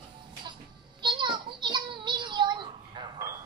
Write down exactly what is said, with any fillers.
Tingnan nyo kung ilang milyon